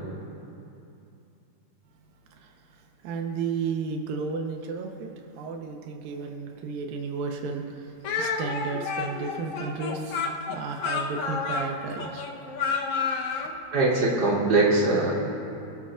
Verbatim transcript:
And the global nature of it, how do you think even create universal standards when different countries uh, have different priorities? It's a complex. Uh,